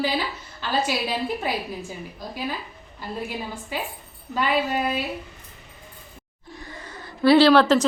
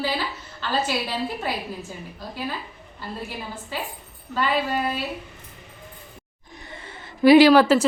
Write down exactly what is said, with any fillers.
ఏదైనా అలా చేయడానికి ప్రయత్నించండి. ఓకేనా? అందరికీ నమస్తే, బాయ్ బాయ్. వీడియో మొత్తం